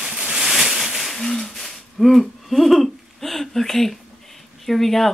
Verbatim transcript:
Okay, here we go.